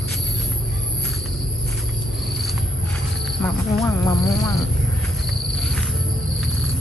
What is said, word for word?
มะม่วงมะม่วง